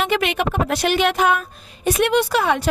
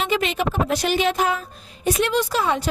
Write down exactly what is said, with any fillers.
के ब्रेकअप का पता चल गया था, इसलिए वो उसका हाल